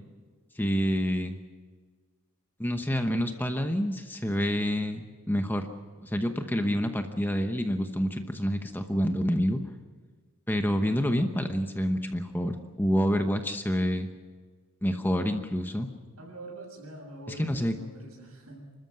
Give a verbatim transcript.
que, no sé, al menos Paladins se ve mejor. O sea, yo porque le vi una partida de él y me gustó mucho el personaje que estaba jugando mi amigo, pero viéndolo bien, Paladins se ve mucho mejor. U Overwatch se ve mejor incluso. A mí Overwatch me da una Es que no sé, bobeza con pereza.